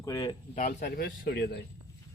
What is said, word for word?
করে ডাল চারিপাশে ছড়িয়ে দেয়।